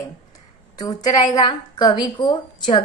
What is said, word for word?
तो उत्तर आएगा कवि को जगह